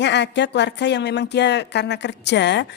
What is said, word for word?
ada keluarga yang memang dia karena kerja